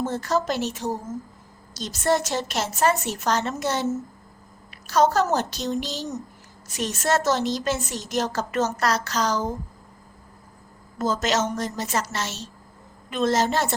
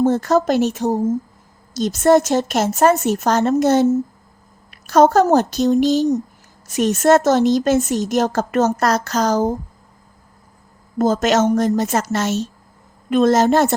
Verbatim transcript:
มือเข้าไปในถุงหยิบเสื้อเชิ้ตแขนสั้นสีฟ้าน้ำเงินเขาขมวดคิ้วนิ่งสีเสื้อตัวนี้เป็นสีเดียวกับดวงตาเขาบัวไปเอาเงินมาจากไหนดูแล้วน่าจะ